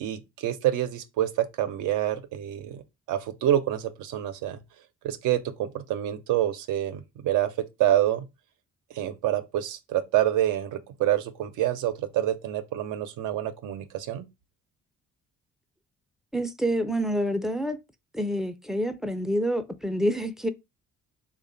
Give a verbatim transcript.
¿Y qué estarías dispuesta a cambiar, eh, a futuro con esa persona? O sea, ¿crees que tu comportamiento se verá afectado, eh, para, pues, tratar de recuperar su confianza o tratar de tener por lo menos una buena comunicación? Este, bueno, la verdad, eh, que haya aprendido aprendí de que